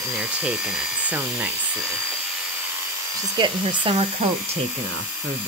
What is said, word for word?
and they're taking it so nicely. She's getting her summer coat taken off for